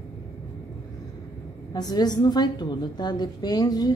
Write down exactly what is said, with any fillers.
Às vezes não vai toda, tá? Depende